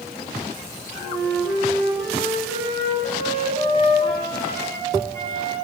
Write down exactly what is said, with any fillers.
(no speech)